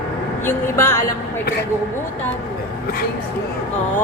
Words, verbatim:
Yung iba, alam mo may pinag-uugutan. Oo.